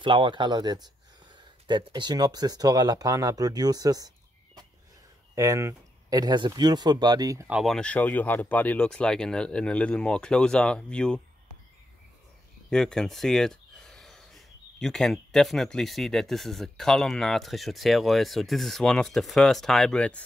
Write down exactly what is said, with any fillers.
flower color that that Echinopsis toralapana produces, and it has a beautiful body. I want to show you how the body looks like in a, in a little more closer view. Here you can see it. You can definitely see that this is a columnar Trichocereus, so this is one of the first hybrids